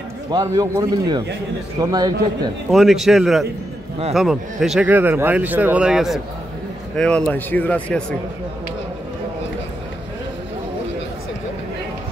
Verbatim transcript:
Var mı yok onu bilmiyorum. Sonra erkekler. on ikişer lira. Ha. Tamam. Teşekkür ederim. Ben hayırlı işler, kolay gelsin. Eyvallah. İşiniz rast gelsin.